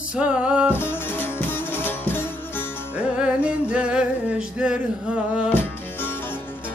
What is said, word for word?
Sa eninde ejderha